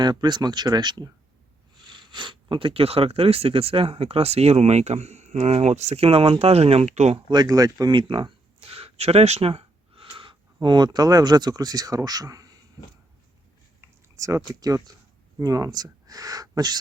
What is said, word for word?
присмак черешні. Ось такі от характеристики, це якраз її румейка. От, з таким навантаженням, то ледь-ледь помітна черешня, от, але вже цукросість хороша. Це от такі от нюанси. Значить,